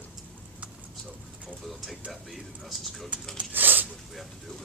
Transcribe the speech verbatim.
So hopefully they'll take that lead, and us as coaches understand what we have to do.